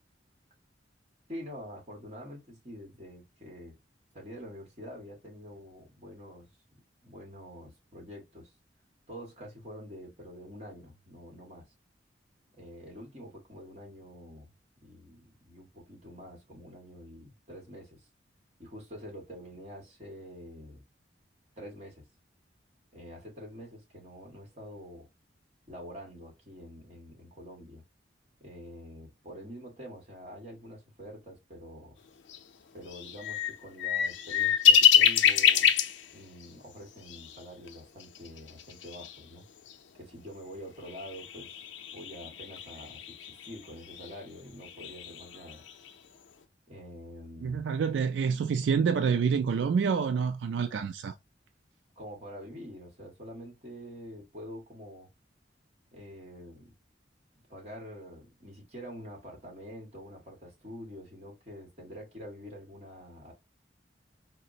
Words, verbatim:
Sí, no, afortunadamente sí, desde que salí de la universidad había tenido buenos, buenos proyectos. Todos casi fueron de, pero de un año, no, no más. Eh, el último fue como de un año y, y un poquito más, como un año y tres meses. Y justo ese lo terminé hace tres meses. Eh, hace tres meses que no, no he estado laborando aquí en, en, en Colombia. Eh, por el mismo tema, o sea, hay algunas ofertas, pero, pero digamos que con la experiencia que tengo, mm, ofrecen salarios bastante, bastante bajos, ¿no? Que si yo me voy a otro lado, pues voy a apenas a subsistir con ese salario y no podría hacer más nada. ¿Y ese Em, salario te- es suficiente para vivir en Colombia o no, o no alcanza? Como para vivir, o sea, solamente puedo como eh, pagar ni siquiera un apartamento, un apartaestudio, sino que tendría que ir a vivir a alguna,